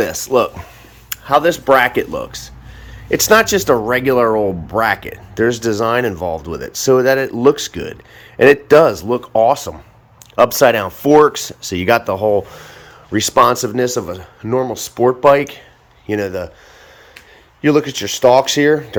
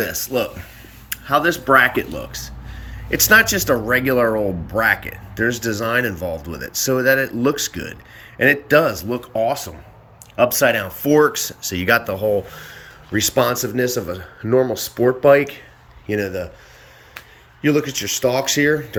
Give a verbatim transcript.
this. Look how this bracket looks. It's not just a regular old bracket. There's design involved with it so that it looks good. And it does look awesome. Upside down forks, so you got the whole responsiveness of a normal sport bike. You know, the you look at your stalks here.